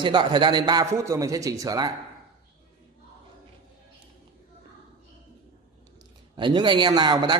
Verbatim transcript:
sẽ đợi thời gian đến ba phút rồi mình sẽ chỉnh sửa lại. Đấy, những anh em nào mà đang